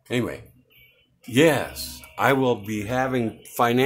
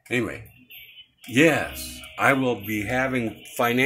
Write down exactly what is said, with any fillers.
Anyway, yes, I will be having financial